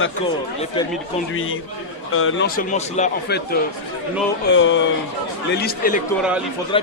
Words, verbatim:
D'accord, les permis de conduire. Euh, non seulement cela, en fait, euh, nos, euh, les listes électorales, il faudra